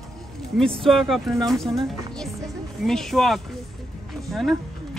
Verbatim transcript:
मिश्वाक आपने नाम सुना? Yes sir. मिश्वाक है ना?